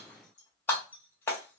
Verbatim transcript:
(no speech)